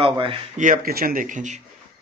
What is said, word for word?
हुआ है। ये आप किचन देखें जी।